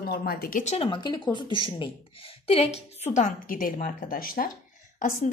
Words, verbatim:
normalde geçer ama glikozu düşünmeyin. Direkt sudan gidelim arkadaşlar. Aslında